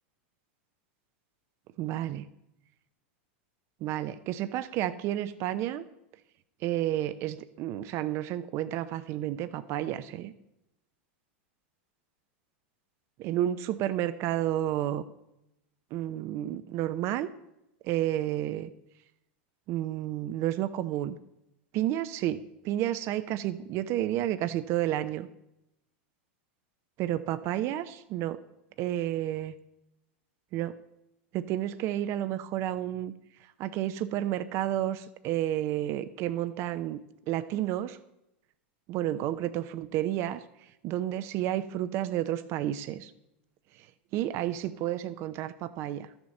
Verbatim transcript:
Vale, vale. Que sepas que aquí en España eh, es de- mm, o sea, no se encuentran fácilmente papayas, ¿eh? En un supermercado mm, normal eh, mm, no es lo común. Piñas sí, piñas hay casi, yo te diría que casi todo el año, pero papayas no. Eh, no. Te tienes que ir a lo mejor a un... Aquí hay supermercados eh, que montan latinos, bueno, en concreto fruterías, donde sí hay frutas de otros países. Y ahí sí puedes encontrar papaya.